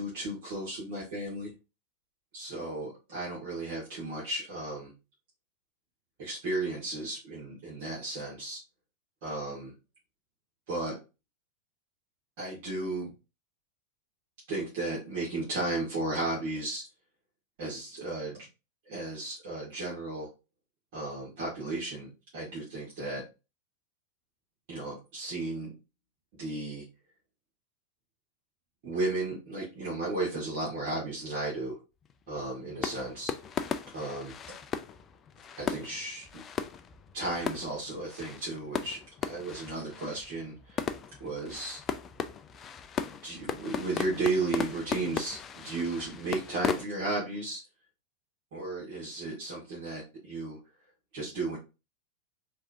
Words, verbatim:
too close with my family, so I don't really have too much um, experiences in in that sense. Um, but I do think that making time for hobbies as uh, g- as a general um, population, I do think that you know seeing the women, like you know my wife has a lot more hobbies than I do, um, in a sense. Um, I think sh- time is also a thing too, which that was another question. Was do you, with your daily routines, do you make time for your hobbies, or is it something that you just do when